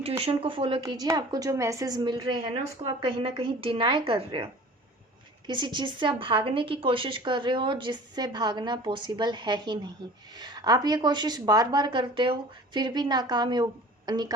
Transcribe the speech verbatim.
Intuition को follow कीजिए। आपको जो मैसेज मिल रहे हैं ना, उसको आप कहीं ना कहीं डिनाई कर रहे हो। किसी चीज़ से आप भागने की कोशिश कर रहे हो जिससे भागना पॉसिबल है ही नहीं। आप ये कोशिश बार बार करते हो, फिर भी नाकाम हो